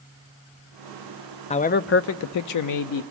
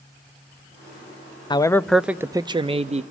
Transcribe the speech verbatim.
However perfect the picture may be,